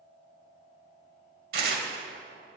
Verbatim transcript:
(no speech)